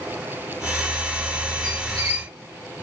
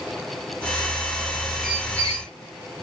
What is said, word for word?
(no speech)